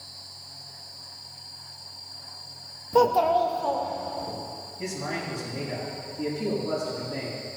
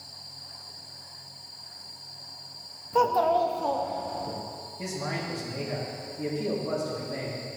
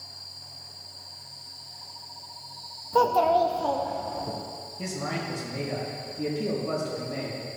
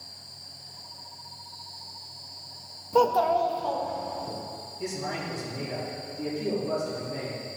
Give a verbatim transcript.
His mind was made up. The appeal was to be made.